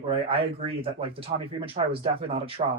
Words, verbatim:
where I, I agree that like the Tommy Freeman try was definitely not a try.